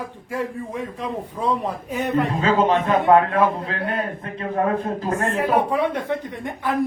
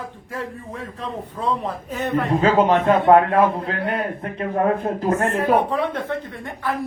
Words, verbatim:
To tell you where you come from, whatever. Vous pouvez commencer à parler, vous venez, c'est que vous avez fait tourner les temps.